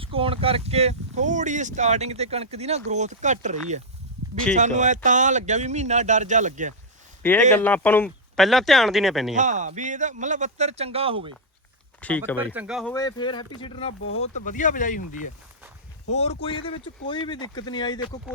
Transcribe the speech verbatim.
ਚੁਕਾਉਣ ਕਰਕੇ ਥੋੜੀ ਸਟਾਰਟਿੰਗ ਤੇ ਕਣਕ ਦੀ ਨਾ ਗਰੋਥ ਘਟ ਰਹੀ ਹੈ ਵੀ ਸਾਨੂੰ ਐ ਤਾਂ ਲੱਗਿਆ ਵੀ ਮਹੀਨਾ ਡਰ ਜਾ ਲੱਗਿਆ ਇਹ ਗੱਲਾਂ ਆਪਾਂ ਨੂੰ ਪਹਿਲਾਂ ਧਿਆਨ ਦੇਣੀਆਂ ਪੈਣੀਆਂ ਹਾਂ ਵੀ ਇਹਦਾ ਮਤਲਬ ਬੱਤਰ ਚੰਗਾ ਹੋਵੇ ਠੀਕ ਹੈ ਬਾਈ ਚੰਗਾ ਹੋਵੇ ਫਿਰ ਹੈਪੀ ਸੀਡਰ ਨਾਲ ਬਹੁਤ ਵਧੀਆ ਬਿਜਾਈ ਹੁੰਦੀ ਹੈ ਹੋਰ ਕੋਈ ਇਹਦੇ ਵਿੱਚ ਕੋਈ ਵੀ ਦਿੱਕਤ ਨਹੀਂ ਆਈ ਦੇਖੋ